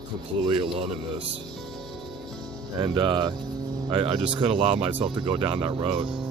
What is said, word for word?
completely alone in this. And uh, I, I just couldn't allow myself to go down that road.